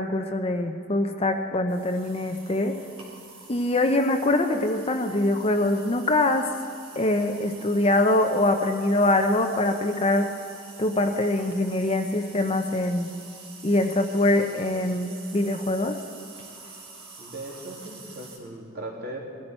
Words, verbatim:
curso de Full Stack cuando termine este. Y oye, me acuerdo que te gustan los videojuegos. ¿Nunca has eh, estudiado o aprendido algo para aplicar tu parte de ingeniería en sistemas en, y en software en videojuegos? De hecho, pues traté